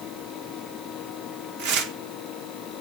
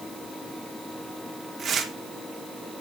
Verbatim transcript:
(no speech)